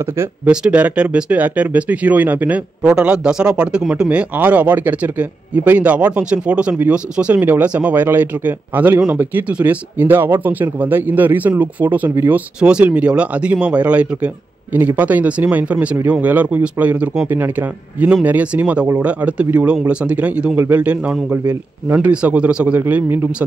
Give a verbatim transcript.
படத்துக்கு best director, best actor, best heroine அப்படின்னு டோட்டலாக தசரா படத்துக்கு மட்டுமே ஆறு அவார்டு கிடைச்சிருக்கு. இப்போ இந்த award function photos and videos social மீடியாவில் செம்ம வைரல் ஆகிட்டு இருக்கு. அதுலயும் நம்ம கீர்த்தி சுரேஷ் இந்த அவார்ட் ஃபங்க்ஷனுக்கு வந்த இந்த recent look photos and videos social மீடியாவில் அதிகமாக வைரல் ஆகிட்டு இருக்கு. இன்னைக்கு பார்த்தா இந்த சினிமா இன்ஃபர்மேஷன் வீடியோ உங்கள் எல்லாருக்கும் யூஸ்ஃபுல்லாக இருந்திருக்கும் அப்படின்னு நினைக்கிறேன். இன்னும் நிறைய சினிமா தகவலோட அடுத்த வீடியோவில் உங்களை சந்திக்கிறேன். இது உங்கள் வேல் டென், நான் உங்கள் வேல். நன்றி சகோதர சகோதரிகளை, மீண்டும்